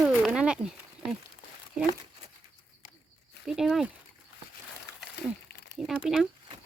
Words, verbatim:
อนั่นแหละนี่ไอ้พี่น้ำปิดได้ไหมพี่เอาพี่น้